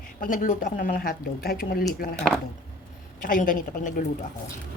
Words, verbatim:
Pag nagluluto ako ng mga hotdog, kahit yung maliliit lang na hotdog, tsaka yung ganito pag nagluluto ako,